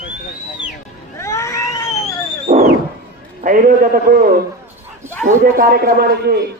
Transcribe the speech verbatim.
ఐదో జతకు పూజ కార్యక్రమానికి